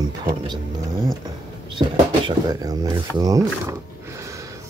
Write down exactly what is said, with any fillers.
Some partners in that, so chuck that down there for them.